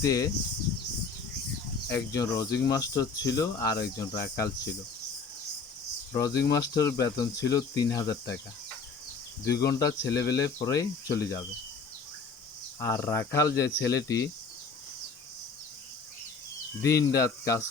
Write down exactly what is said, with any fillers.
বাড়িতে একজন রজিং মাস্টার ছিল আর একজন রাখাল ছিল। রজিং মাস্টারের বেতন ছিল তিন হাজার টাকা, দুই ঘন্টা ছেলেবেলে পরেই চলে যাবে। আর রাখাল যে ছেলেটি দিন রাত কাজ